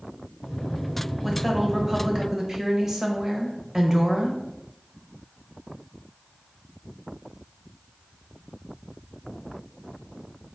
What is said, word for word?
What's that old republic up in the Pyrenees somewhere? Andorra?